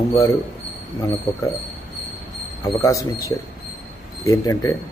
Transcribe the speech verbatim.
వారు మనకు ఒక అవకాశం ఇచ్చారు ఏంటంటే